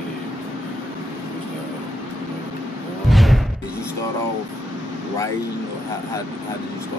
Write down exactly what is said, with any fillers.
Did you start off writing, or how, how, how did you start?